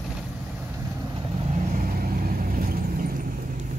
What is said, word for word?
(no speech)